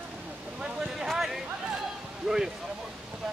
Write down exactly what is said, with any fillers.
Roy.